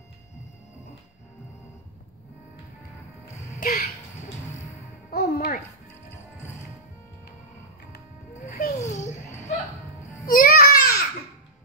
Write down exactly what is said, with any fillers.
Oh my.